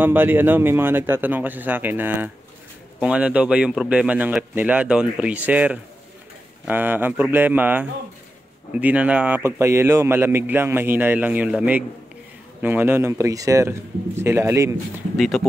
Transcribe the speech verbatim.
Bali ano, may mga nagtatanong kasi sa akin na kung ano daw ba yung problema ng rep nila, down freezer. Uh, ang problema, hindi na nakakapagpa-yelo, malamig lang, mahina lang yung lamig nung ano, nung freezer sa ilalim. Dito po